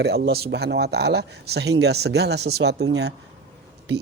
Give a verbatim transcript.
dari Allah Subhanahu wa taala, sehingga segala sesuatunya